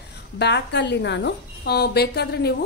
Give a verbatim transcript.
back ಅಲ್ಲಿ ನಾನು ಬೇಕಾದ್ರೆ ನೀವು